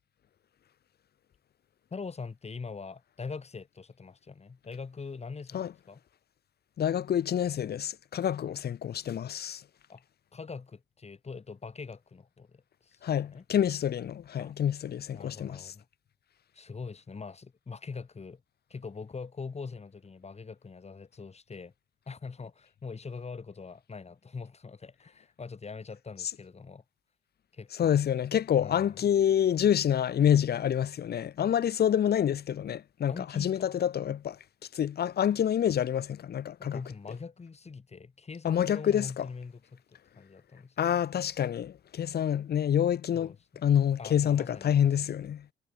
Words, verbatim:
太郎さんって今は大学生っておっしゃってましたよね。大学何年生なはい。んですか？大学いちねん生です。科学を専攻してます。あ、科学っていうと、えっと、化学の方ですはい。よね。ケミストリーの、はい。あ、ケミストリー専なる攻してほど、ます。なるほど。すごいですね。まあ、す化学、結構僕は高校生の時に化学には挫折をして、あの、もう一生関わることはないなと思ったので、まあちょっとやめちゃったんですそけれども、結構、そうですよね。結構暗うん、記重視なイメージがありますよね。あんまりそうでもないんですけどね。なんか始め暗記、たてだとやっぱきつい。あ、暗記のイメージありませんか？なんか科学僕真って。逆すぎて、計あ、真算が逆ですか？本当にめんどくさくてって感じだったんですよ。ああ、確かに。計算ね、溶液のそうですね。あのあ、計算とかまさに。大変ですよね。